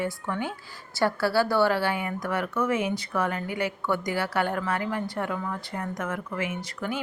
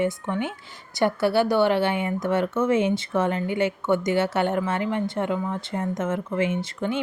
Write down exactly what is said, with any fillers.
వేసుకొని చక్కగా దోరగా అయ్యేంత వరకు వేయించుకోవాలండి. లైక్ కొద్దిగా కలర్ మారి మంచి అరోమా వచ్చేంత వరకు వేయించుకొని